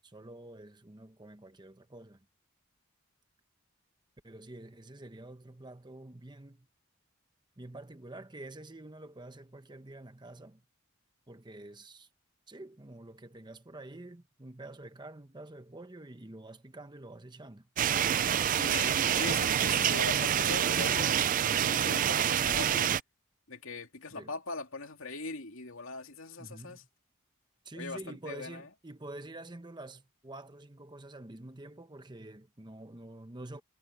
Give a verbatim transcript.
solo es uno come cualquier otra cosa. Pero sí, e- ese sería otro plato bien, bien particular, que ese sí uno lo puede hacer cualquier día en la casa, porque es, sí, como lo que tengas por ahí, un pedazo de carne, un pedazo de pollo y, y lo vas picando y lo vas echando. De que picas la Sí. papa, la pones a freír y, y de volada así, zas, zas, zas, Ujú. zas. Sí, Oye, sí, sí, y bastante puedes buena, ir, ¿eh? y puedes ir haciendo las cuatro o cinco cosas al mismo tiempo porque no, no, no son